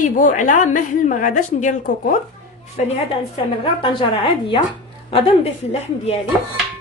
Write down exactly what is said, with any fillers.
نطيبو على مهل، ما غاداش ندير الكوكوط، فلهذا نستعمل غير طنجره عاديه. غادا نضيف اللحم ديالي